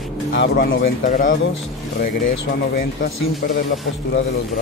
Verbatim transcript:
Abro a noventa grados, regreso a noventa sin perder la postura de los brazos.